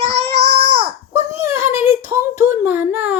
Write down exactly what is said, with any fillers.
ก็นี่ไงในท้องทุ่นมันน่ะ